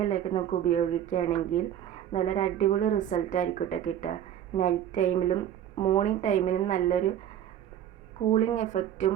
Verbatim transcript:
ിലേക്ക് നമുക്ക് ഉപയോഗിക്കുകയാണെങ്കിൽ നല്ലൊരു അടിപൊളി റിസൾട്ട് ആയിരിക്കും കേട്ടോ കിട്ടുക. നൈറ്റ് ടൈമിലും മോർണിംഗ് ടൈമിലും നല്ലൊരു കൂളിംഗ് എഫക്റ്റും